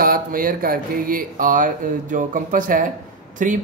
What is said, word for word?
साथ मेयर करके ये आर जो कंपस है थ्री